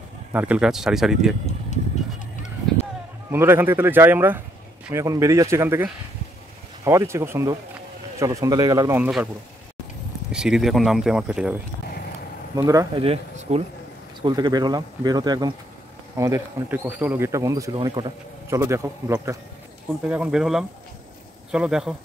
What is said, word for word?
নারকেল গাছ সারি সারি দিয়ে। বন্ধুরা এখান থেকে তাহলে যাই আমরা, আমি এখন বেরিয়ে যাচ্ছি এখান থেকে। হাওয়া দিচ্ছে খুব সুন্দর। চলো, সন্ধ্যা লেগে গেল, একদম অন্ধকার পুরো। সিঁড়ি দিয়ে এখন নামতে আমার ফেটে যাবে। বন্ধুরা এই যে স্কুল, স্কুল থেকে বের হলাম। বের হতে একদম আমাদের অনেকটাই কষ্ট হলো, গেটটা বন্ধ ছিল অনেক কটা। চলো দেখো ব্লগটা। স্কুল থেকে এখন বের হলাম, চলো দেখো।